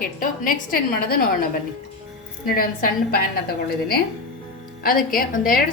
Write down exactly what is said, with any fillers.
ಇಟ್ಟು ನೆಕ್ಸ್ಟ್ ಏನು ಮಾಡೋದು ನೋಡೋಣ ಬನ್ನಿ. ನೋಡಿ, ಒಂದು ಸಣ್ಣ ಪ್ಯಾನ್ನ ತೊಗೊಂಡಿದ್ದೀನಿ. ಅದಕ್ಕೆ ಒಂದೆರಡು